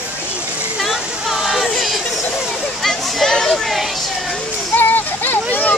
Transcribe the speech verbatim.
Come to parties and celebrations.